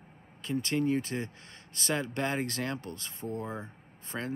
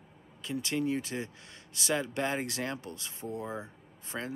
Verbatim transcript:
continue to set bad examples for friends